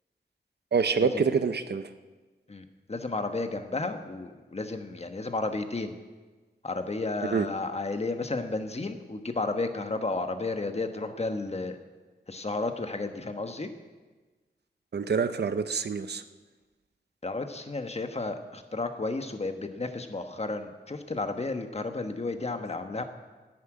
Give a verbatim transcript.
اه الشباب كده كده مش هتنفع. مم. لازم عربية جنبها و- ولازم يعني لازم عربيتين، عربية مهم. عائلية مثلا بنزين، وتجيب عربية كهرباء أو عربية رياضية تروح بيها ال- السهرات والحاجات دي، فاهم قصدي؟ انت ايه رايك في العربيات الصيني اصلا؟ العربيات الصينية أنا شايفها اختراع كويس، وبقت بتنافس مؤخرا. شفت العربية الكهرباء اللي بي واي دي عمل عاملاها؟